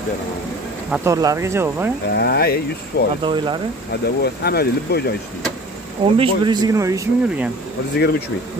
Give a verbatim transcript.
beraman. Motorlarga javob-a? Ha, yuz foiz. Hadovoylari? Hadovoy hamma libboy joy ishlaydi. o'n besh bir yuz yigirma besh ming yurgan. bir yuz yigirma uch ming.